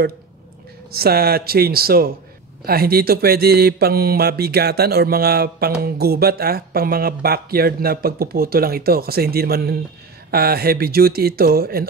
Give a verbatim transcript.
sa chainsaw. Ah, hindi ito pwede pang mabigatan or mga panggubat, ah, pang mga backyard na pagpuputo lang ito kasi hindi naman uh, heavy duty ito, and